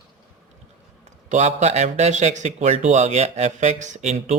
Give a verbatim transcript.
तो आपका F dash x equal to आ गया एफ एक्स इंटू